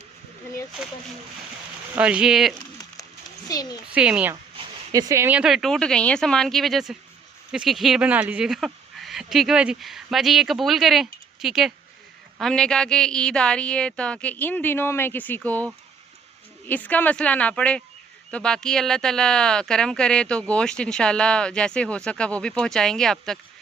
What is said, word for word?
और ये सेमिया सेमिया ये सेमियाँ थोड़ी टूट गई हैं सामान की वजह से, इसकी खीर बना लीजिएगा। ठीक है बाजी, बाजी ये कबूल करें। ठीक है, हमने कहा कि ईद आ रही है ताकि इन दिनों में किसी को इसका मसला ना पड़े, तो बाकी अल्लाह ताला करम करे तो गोश्त इंशाल्लाह जैसे हो सका वो भी पहुंचाएंगे आप तक।